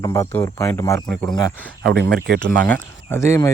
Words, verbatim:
பார்த்து ஒரு point mark பண்ணி கொடுங்க அப்படிங்கிற மாதிரி கேட்டிருந்தாங்க. அதே மாதிரி